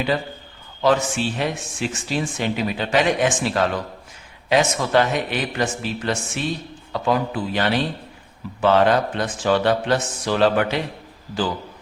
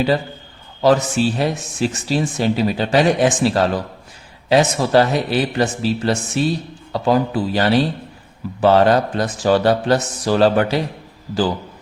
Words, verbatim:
Metre और सी है सोलह सेंटीमीटर। पहले एस निकालो। एस होता है ए प्लस बी प्लस सी अपॉन टू, यानी बारह प्लस चौदह प्लस सोलह बटे दो।